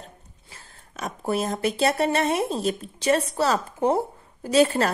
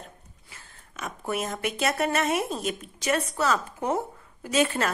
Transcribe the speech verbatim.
आपको यहाँ पे क्या करना है, ये पिक्चर्स को आपको देखना